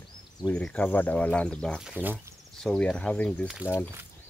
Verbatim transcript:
we recovered our land back, you know. So we are having this land